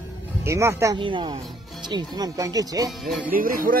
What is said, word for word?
Ima tang hina. Ih, teman kan kece. Libri kurang.